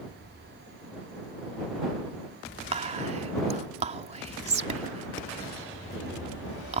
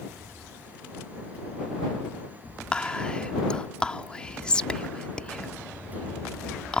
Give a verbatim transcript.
I will always be with you.